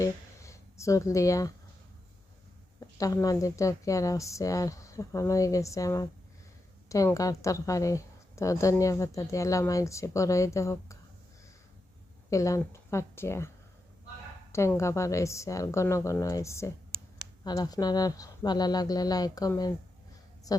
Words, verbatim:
চুল দিয়া টানা দিতে কি আর আসছে, আর এখন হয়ে গেছে আমার ঠেঙ্গার তরকারি। তো ধনিয়া পাতা দিয়ে লামাইছি বড়ই দেখ পিলান ফাটিয়া ঠেঙ্গা বার হয়েছে আর ঘন ঘন হয়েছে। আর আপনারা ভালো লাগলে লাইক কমেন্ট